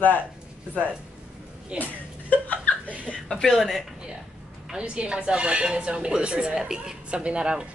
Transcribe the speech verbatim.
that, is that? Yeah. I'm feeling it. Yeah. I'm just giving myself like in the zone, making sure that something that I